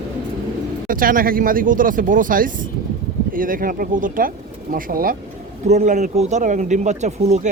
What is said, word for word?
China খাকি মাদি কবুতর আছে বড় সাইজ, এই যে দেখেন আপনার কবুতরটা মাশাআল্লাহ পুরনো লাইনের কবুতর এবং ডিম বাচ্চা ফুল ওকে